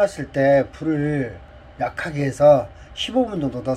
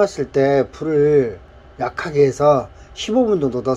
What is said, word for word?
놨을 때 불을 약하게 해서 십오 분 정도 더